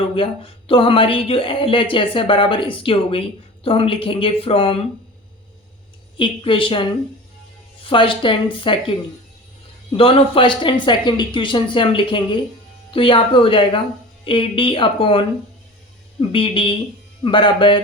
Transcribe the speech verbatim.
हो गया। तो हमारी जो एल एच एस है बराबर इसके हो गई। तो हम लिखेंगे from equation first and second, दोनों फर्स्ट एंड सेकंड इक्वेशन से हम लिखेंगे। तो यहाँ पे हो जाएगा A D upon B D बराबर